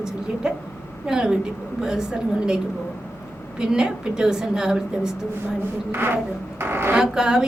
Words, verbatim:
ചൊല്ലിയിട്ട് ഞങ്ങൾ വീട്ടിൽ പോകും, സ്ഥലങ്ങളിലേക്ക് പോകും. പിന്നെ പിറ്റേ ദിവസം രാവിലത്തെ വിശുദ്ധ കുർബാന എല്ലാവരും ആ കാവി